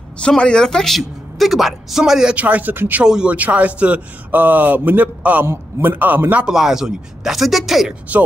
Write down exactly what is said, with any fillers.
somebody that affects you. Think about it. Somebody that tries to control you or tries to uh, manip um, mon uh, monopolize on you. That's a dictator. So